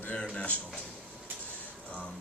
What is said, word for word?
their national team. Um,